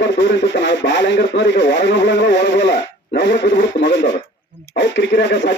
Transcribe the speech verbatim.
ದೂರ ಬಾಳ ಹೆಂಗಿರ್ತದ ಈಗ ಹೊರಗೆ ಒಳಗಲ್ಲ ಒಳಗಲ್ಲ ನಾವು ಬಿಟ್ಟು ಬಿಡುತ್ತೆ ಮಗಂದವ್ರು ಅವು ಕಿರಿಕಿರಿ